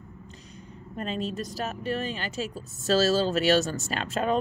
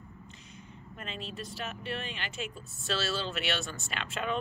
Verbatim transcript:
What I need to stop doing, I take silly little videos on Snapchat all